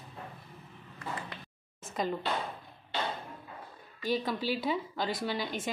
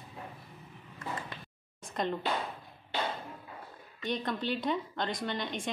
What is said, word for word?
इसका लुक ये कंप्लीट है और इसमें इसे